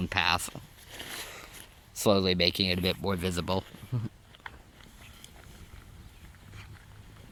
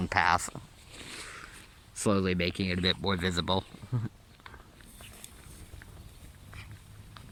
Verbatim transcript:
path, slowly making it a bit more visible.